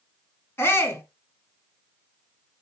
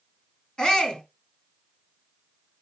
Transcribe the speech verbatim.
Hey!